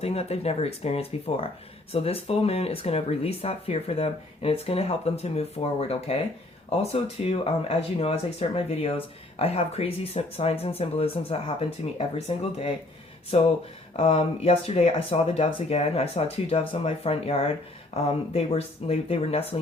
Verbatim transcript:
thing that they've never experienced before. So this full moon is going to release that fear for them, and it's going to help them to move forward, okay? Also, too, um, as you know, as I start my videos, I have crazy signs and symbolisms that happen to me every single day. So um, yesterday I saw the doves again. I saw two doves on my front yard. Um, they were they, they were nestling